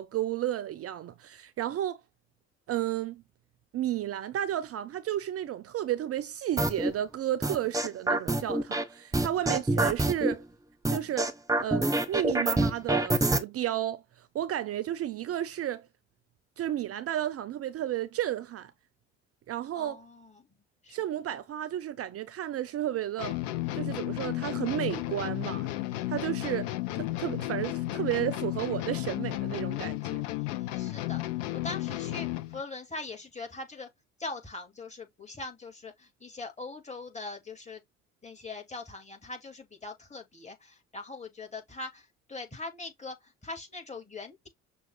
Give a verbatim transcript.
勾勒的一样的。然后，嗯，米兰大教堂它就是那种特别特别细节的哥特式的那种教堂，它外面全是就是呃密密麻麻的浮雕，我感觉就是一个是就是米兰大教堂特别特别的震撼，然后圣母百花就是感觉看的是特别的，就是怎么说呢，它很美观吧，它就是特特别反正特别符合我的审美的那种感觉。是的，我当时去佛罗伦萨也是觉得它这个教堂就是不像就是一些欧洲的就是那些教堂一样，它就是比较特别。然后我觉得它对它那个它是那种圆顶